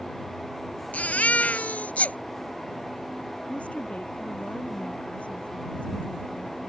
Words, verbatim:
Mister Baker, Lauren and Matt are so cute. Oh my god.